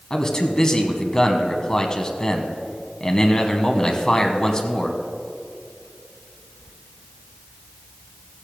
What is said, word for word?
I was too busy with the gun to reply just then, and in another moment I fired once more.